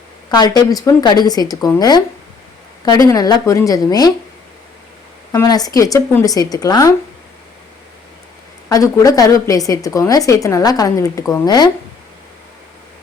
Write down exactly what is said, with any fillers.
கால் table spoon கடுகு சேர்த்துக்கோங்க. கடுகு நல்லா பொரிஞ்சதுமே நம்ம நசுக்கி வச்ச பூண்டு சேர்த்துக்கலாம். அது கூட கருவேப்பிலையை சேர்த்துக்கோங்க. சேர்த்து நல்லா கலந்து விட்டுக்கோங்க.